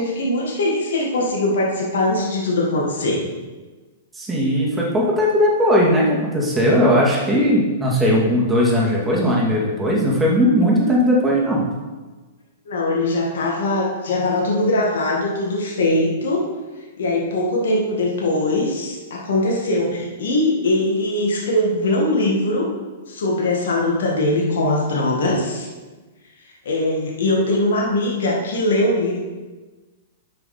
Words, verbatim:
Eu fiquei muito feliz que ele conseguiu participar antes de tudo acontecer. Sim, foi pouco tempo depois, né, que aconteceu. Eu acho que, não sei, um, dois anos depois, um ano e meio depois, não foi mu- muito tempo depois, não. Não, ele já estava já estava tudo gravado, tudo feito, e aí pouco tempo depois aconteceu. E ele escreveu um livro sobre essa luta dele com as drogas. É, e eu tenho uma amiga que leu o livro.